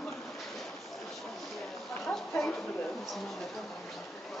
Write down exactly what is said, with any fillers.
I have paid for them.